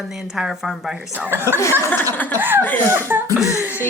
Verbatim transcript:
the entire farm by herself. She